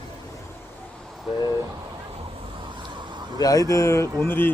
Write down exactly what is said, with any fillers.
네. 우리 아이들 오늘이